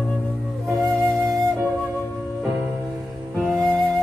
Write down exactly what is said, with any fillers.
(no speech)